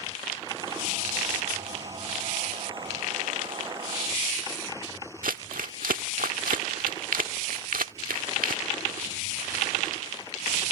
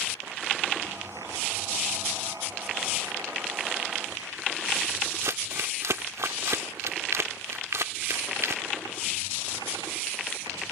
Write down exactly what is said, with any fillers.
(no speech)